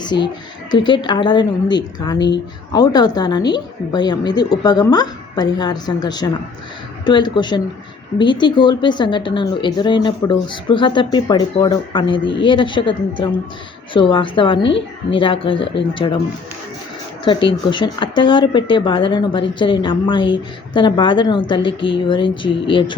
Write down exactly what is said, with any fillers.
Cricket ఆడాలని ఉంది కానీ అవుట్ అవుతానని భయం. ఇది ఉపగమ పరిహార సంఘర్షణ. ట్వెల్త్ క్వశ్చన్, భీతి కోల్పే సంఘటనలు ఎదురైనప్పుడు స్పృహ తప్పి పడిపోవడం అనేది ఏ రక్షక తంత్రం? సో వాస్తవాన్ని నిరాకరించడం. థర్టీన్త్ క్వశ్చన్, అత్తగారు పెట్టే బాధలను భరించలేని అమ్మాయి తన బాధను తల్లికి వివరించి ఏడ్చు